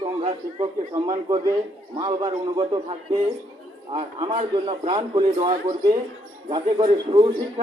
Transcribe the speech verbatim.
সংঘাত শিক্ষককে সম্মান করবে, মা বাবার অনুগত থাকবে আর আমার জন্য প্রাণ খুলে দোয়া করবে যাতে করে সুশিক্ষা